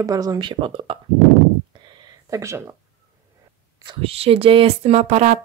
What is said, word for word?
Bardzo mi się podoba. Także no. Co się dzieje z tym aparatem?